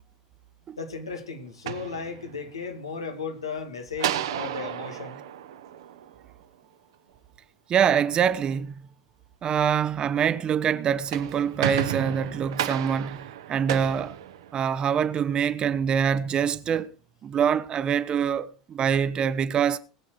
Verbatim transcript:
That's interesting. So, like, they care more about the message or the emotion. Yeah, exactly. Uh, I might look at that simple price uh, that look someone and uh, uh, how to make and they are just blown away to buy it uh, because